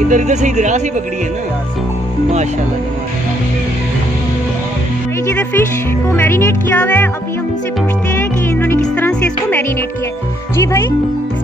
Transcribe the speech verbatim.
इधर इधर से इधर से पकड़ी है ना माशाल्लाह। देखिए ये फिश को मैरिनेट किया हुआ है। अभी हम इनसे पूछते हैं कि इन्होंने किस तरह से इसको मैरिनेट किया है। जी भाई